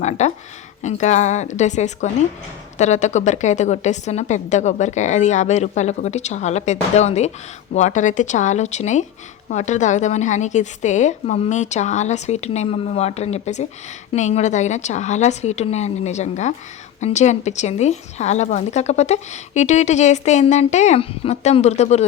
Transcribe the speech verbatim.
అనమాట. ఇంకా డ్రెస్ వేసుకొని తర్వాత కొబ్బరికాయ అయితే కొట్టేస్తున్నా. పెద్ద కొబ్బరికాయ, అది యాభై రూపాయలకు ఒకటి, చాలా పెద్ద ఉంది. వాటర్ అయితే చాలా వచ్చినాయి. వాటర్ తాగుదామని హనీకి ఇస్తే మమ్మీ చాలా స్వీట్ ఉన్నాయి మమ్మీ వాటర్ అని చెప్పేసి నేను కూడా తాగిన. చాలా స్వీట్ ఉన్నాయండి, నిజంగా మంచిగా అనిపించింది, చాలా బాగుంది. కాకపోతే ఇటు ఇటు చేస్తే ఏంటంటే మొత్తం బురద బురద